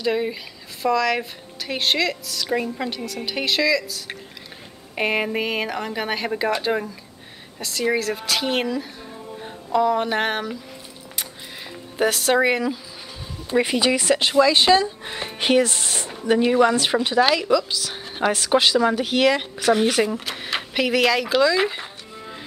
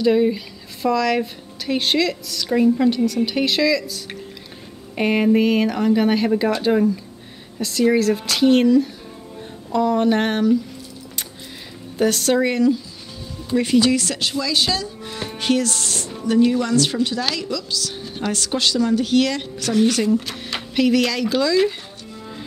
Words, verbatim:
Do five t-shirts, screen printing some t-shirts, and then I'm going to have a go at doing a series of ten on um, the Syrian refugee situation. Here's the new ones from today. Oops, I squashed them under here because I'm using P V A glue.